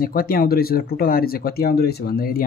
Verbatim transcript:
कति आउँदो रहेछ टोटल आरए चाहिँ कति आउँदो रहेछ भन्दाखेरि